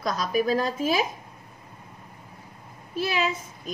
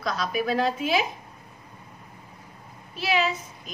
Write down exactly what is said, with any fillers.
कहाँ पे बनाती है? यस,